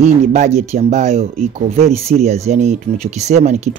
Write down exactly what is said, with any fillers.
hii ni budget ambayo iko very serious, yani tunachokisema ni kitu